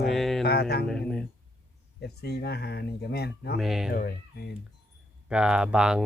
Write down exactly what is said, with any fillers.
แม่นพาทาง เอฟ ซี มาหานี่ก็แม่นเนาะแม่นโดยแม่นก็บาง